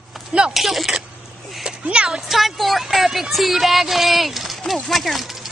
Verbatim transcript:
No. no. Now it's time for epic teabagging. No, my turn.